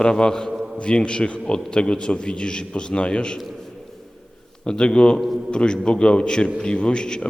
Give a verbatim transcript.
sprawach większych od tego, co widzisz i poznajesz. Dlatego proś Boga o cierpliwość,